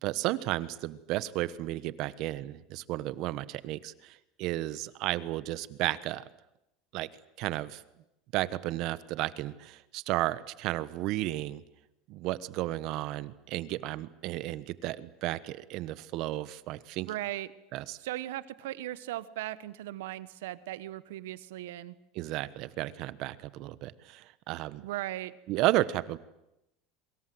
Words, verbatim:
But sometimes the best way for me to get back in is one of the one of my techniques is I will just back up, like kind of back up enough that I can start kind of reading what's going on and get my and, and get that back i- in the flow of my thinking. Right. That's So you have to put yourself back into the mindset that you were previously in. exactly. I've got to kind of back up a little bit. Um, Right. the other type of